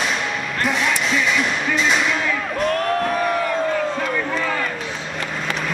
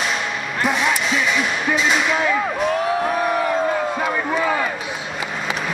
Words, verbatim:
to hack it and steal it again.